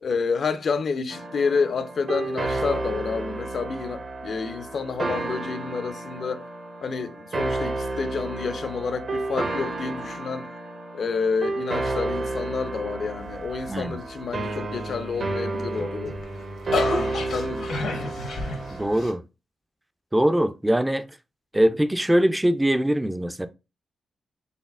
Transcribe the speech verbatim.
Eee, her canlıya eşit değeri atfeden inançlar da var abi. Mesela bir ina eee, insanla hamam böceğinin arasında, hani, sonuçta ikisi de canlı, yaşam olarak bir fark yok diye düşünen, eee, inançlar, insanlar da var yani. O insanlar Aynen. için bence çok geçerli olmayabilir o durum. Sen ne düşünüyorsun? Doğru. Doğru. Yani, eee, peki şöyle bir şey diyebilir miyiz mesela?